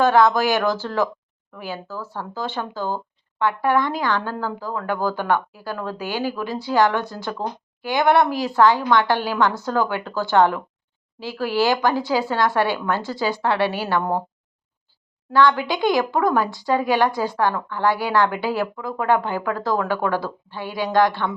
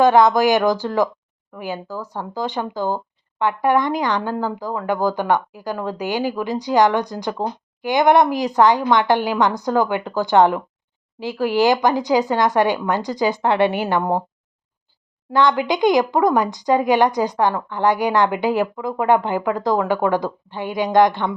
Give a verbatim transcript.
రాబోయే రోజుల్లో నువ్వు ఎంతో సంతోషంతో, పట్టరాని ఆనందంతో ఉండబోతున్నావు. ఇక నువ్వు దేని గురించి ఆలోచించకు. కేవలం ఈ సాయి మాటల్ని మనసులో పెట్టుకో చాలు. నీకు ఏ పని చేసినా సరే మంచి చేస్తాడని నమ్ము. నా బిడ్డకి ఎప్పుడూ మంచి జరిగేలా చేస్తాను. అలాగే నా బిడ్డ ఎప్పుడూ కూడా భయపడుతూ ఉండకూడదు. ధైర్యంగా గంభీరంగా